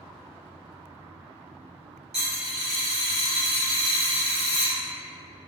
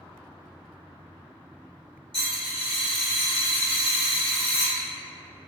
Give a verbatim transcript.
(no speech)